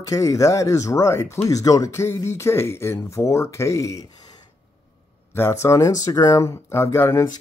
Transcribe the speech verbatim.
K, that is right. Please go to K D K in four K. That's on Instagram. I've got an Instagram.